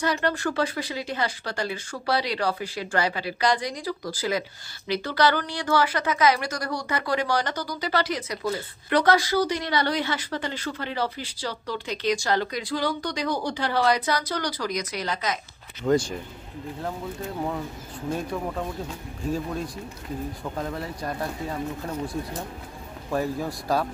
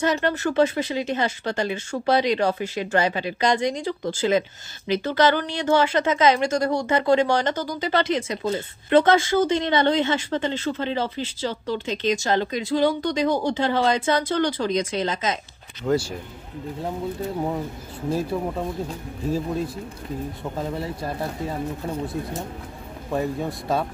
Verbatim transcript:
Jhargram super speciality হাসপাতালের সুপারের অফিসের ড্রাইভারের কাজে নিযুক্ত ছিলেন। মৃত্যুর কারণ নিয়ে ধোঁয়াশা থাকায় মৃতদেহ উদ্ধার করে ময়নাতদন্তে পাঠিয়েছে পুলিশ। প্রকাশ্য দিনের আলোয় হাসপাতালের সুপারের অফিস চত্বর থেকে চালকের ঝুলন্ত দেহ উদ্ধার হওয়ায় চাঞ্চল্য ছড়িয়েছে এলাকায়। হয়েছে দেখলাম বলতে শুনেই তো মোটামুটি ভেঙে পড়েছি। সকালবেলায় চাটা খেয়ে আমি ওখানে বসেছিলাম, কয়েকজন স্টাফ